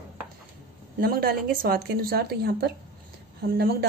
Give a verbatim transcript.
नमक डालेंगे स्वाद के अनुसार। तो यहाँ पर हम नमक